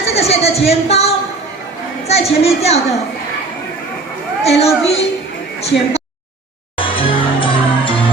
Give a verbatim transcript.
这个谁的钱包在前面掉的 L V 钱包。